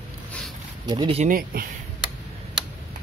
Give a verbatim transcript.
Jadi di sini